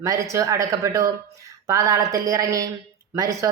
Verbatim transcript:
മരിച്ചു അടക്കപ്പെട്ടു. പാതാളത്തിൽ ഇറങ്ങി. മരിച്ചോ